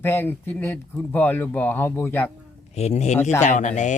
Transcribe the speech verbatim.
แพงที่เห็นคุณพ่อหรือบ่เฮาบ่จักเห็นเห็นคือเก่านั่นแหละ